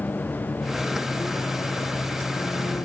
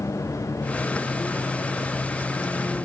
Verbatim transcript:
(no speech)